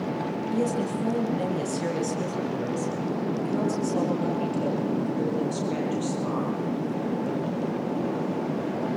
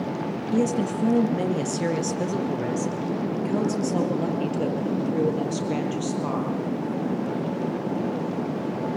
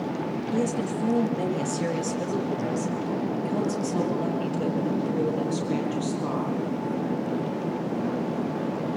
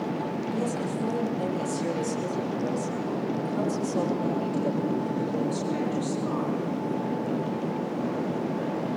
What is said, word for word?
He has confirmed many a serious physical risk. Counts himself unlucky to have been through and scratched his scar.